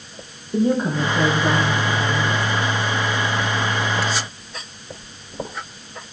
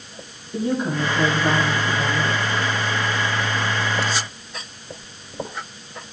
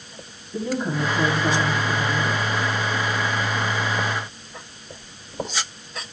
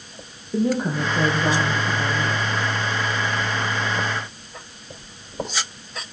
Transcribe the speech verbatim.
The newcomer came down from the lift.